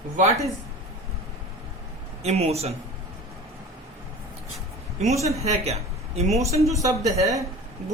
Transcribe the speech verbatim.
what is emotion? Emotion है क्या? Emotion जो शब्द है